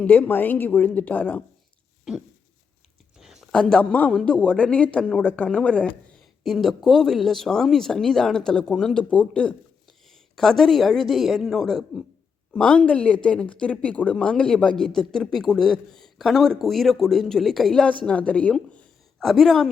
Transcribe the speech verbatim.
மயங்கி விழுந்துட்டாராம். அந்த அம்மா வந்து உடனே தன்னோட கணவரை இந்த கோவிலில் சுவாமி சன்னிதானத்தில் கொண்டு போட்டு கதறி அழுது, என்னோட மாங்கல்யத்தை எனக்கு திருப்பி கொடு, மாங்கல்ய பாக்கியத்தை திருப்பி கொடு, கணவருக்கு உயிரை கொடுன்னு சொல்லி கைலாசநாதரையும் அபிராமி